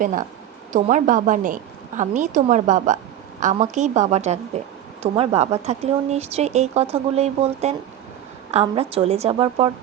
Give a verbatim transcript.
আসবে না। তোমার বাবা নেই, আমিই তোমার বাবা, আমাকেই বাবা ডাকবে। তোমার বাবা থাকলেও নিশ্চয়ই এই কথাগুলোই বলতেন। আমরা চলে যাবার পর